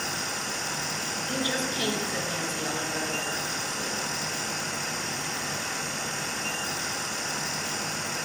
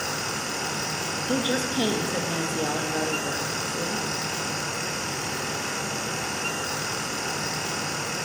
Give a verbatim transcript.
Who just painted Nancy Alexander?